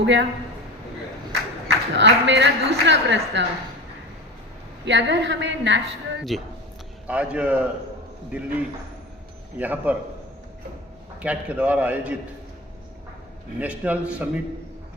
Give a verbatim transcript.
हो गया। तो अब मेरा दूसरा प्रस्ताव कि अगर हमें नेशनल जी आज दिल्ली यहाँ पर कैट के द्वारा आयोजित नेशनल समिट